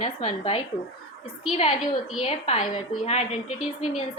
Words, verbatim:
Minus one by two, इसकी value होती है पाई बाई टू। यहाँ आइडेंटिटीज़ भी मिल